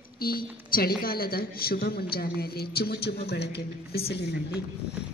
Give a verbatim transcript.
ಈ ಚಳಿಗಾಲದ ಶುಭ ಮುಂಜಾನೆಯಲ್ಲಿ ಚುಮು ಚುಮು ಬೆಳಕಿನ ಬಿಸಿಲಿನಲ್ಲಿ